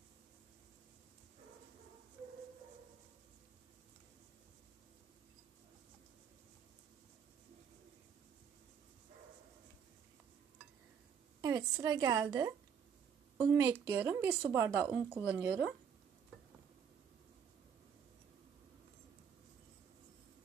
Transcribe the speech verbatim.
Evet, sıra geldi. Unumu ekliyorum. Bir su bardağı un kullanıyorum.